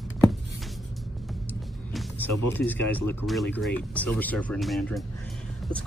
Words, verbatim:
So both of these guys look really great, Silver Surfer and Mandarin. Let's